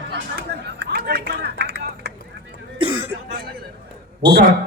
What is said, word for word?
मोठा